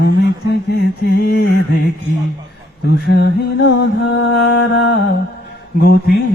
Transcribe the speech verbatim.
আমি থেকে চেয়ে দেখি তুষারহীন ধারা গতি